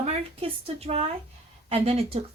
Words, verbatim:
summer kiss to dry, and then it took